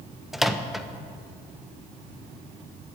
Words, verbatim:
(no speech)